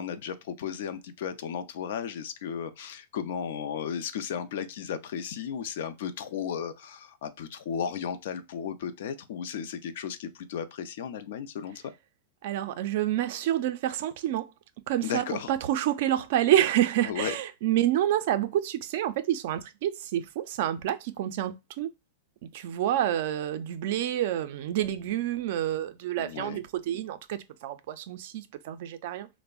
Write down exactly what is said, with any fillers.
en as déjà proposé un petit peu à ton entourage? Est-ce que comment est-ce que c'est un plat qu'ils apprécient ou c'est un peu trop, heu, un peu trop oriental pour eux peut-être? Ou c'est c'est quelque chose qui est plutôt apprécié en Allemagne selon toi? Alors, je m'assure de le faire sans piment, comme ça, pour D'accord. pas trop choquer leur palais. Ouais. Mais non, non, ça a beaucoup de succès. En fait, ils sont intrigués, c'est fou, c'est un plat qui contient tout. Tu vois, heu, du blé, hem, des légumes, heu, de la viande, des Ouais. protéines. En tout cas, tu peux le faire au poisson aussi, tu peux le faire végétarien.